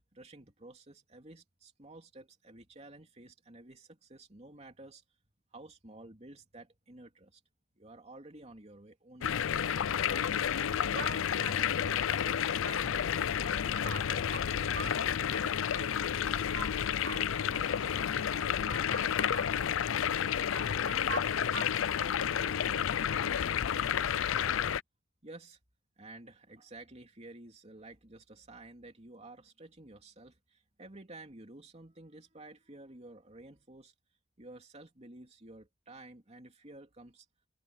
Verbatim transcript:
rushing the process. Every s- small steps, every challenge faced, and every success, no matters how small, builds that inner trust. You are already on your way, own Yes, and exactly, fear is uh, like just a sign that you are stretching yourself. Every time you do something despite fear, you reinforce your self beliefs, your time, and fear comes